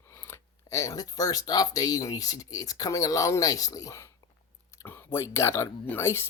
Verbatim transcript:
And let's first off, there you, you see it's coming along nicely. We got a nice